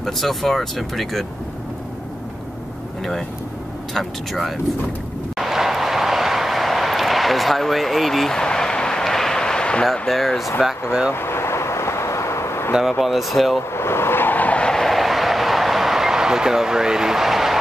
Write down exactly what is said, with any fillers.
But so far it's been pretty good. Anyway, time to drive. There's Highway eighty, and out there is Vacaville. And I'm up on this hill looking over eighty.